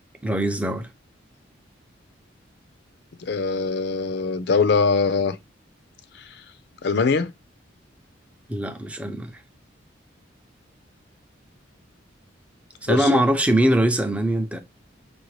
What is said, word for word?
رئيس دولة. آه، دولة. ألمانيا. لا مش ألمانيا. بس أنا بقى ما روسيا. أعرفش مين رئيس ألمانيا أنت.